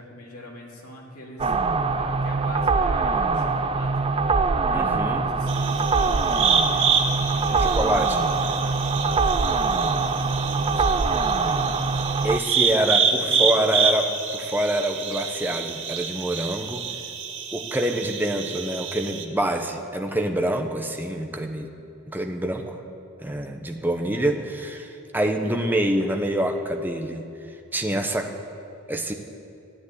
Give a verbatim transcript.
Geralmente são aqueles que é básico, chocolate. Esse era por fora, era por fora era o glaciado, era de morango. O creme de dentro, né, o creme base, era um creme branco, assim, um creme, um creme branco é, de baunilha. Aí no meio, na meioca dele, tinha essa esse